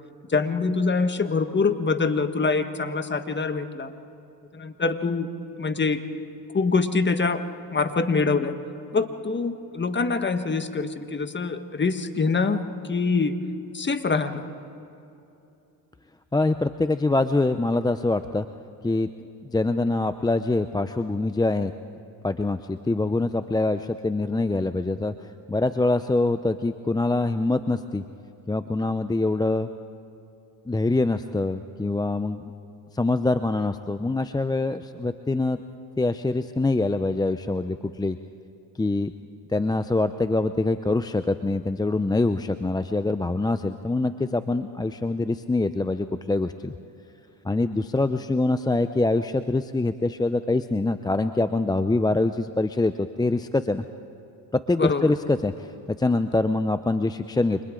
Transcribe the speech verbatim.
ज्यामध्ये तुझं आयुष्य भरपूर बदललं. तुला एक चांगला साथीदार भेटला. त्याच्यानंतर तू म्हणजे खूप गोष्टी त्याच्या मार्फत मिळवल्या. मग तू लोकांना काय सजेस्ट करशील, की जसं रिस्क घेणं की सेफ राहणं? हां, ही प्रत्येकाची बाजू आहे. मला तर असं वाटतं, की ज्यानं त्यानं आपला जे पार्श्वभूमी जी आहे पाठीमागची, ती बघूनच आपल्या आयुष्यातले निर्णय घ्यायला पाहिजे. आता बऱ्याच वेळा असं होतं, की कुणाला हिंमत नसती किंवा कुणामध्ये एवढं धैर्य नसतं किंवा मग समजदारपणा नसतो. मग अशा वेळेस व्यक्तीनं ते असे रिस्क नाही घ्यायला पाहिजे आयुष्यामधले कुठलेही, की त्यांना असं वाटतं, की बाबा ते काही करूच शकत नाही, त्यांच्याकडून नाही होऊ शकणार, अशी अगर भावना असेल, तर मग नक्कीच आपण आयुष्यामध्ये रिस्क नाही घेतलं पाहिजे कुठल्याही गोष्टीला. आणि दुसरा दृष्टिकोन असा आहे, की आयुष्यात रिस्क घेतल्याशिवाय तर काहीच नाही ना. कारण की आपण दहावी बारावीचीच परीक्षा देतो, ते रिस्कच आहे ना. प्रत्येक गोष्ट बरोबर. रिस्कच आहे. त्याच्यानंतर मग आपण जे शिक्षण घेतो